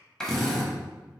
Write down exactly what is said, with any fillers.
(no speech)